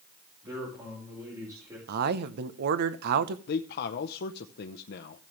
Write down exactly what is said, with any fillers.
Thereupon the ladies kicked. I have been ordered out of... They pot all sorts of things now.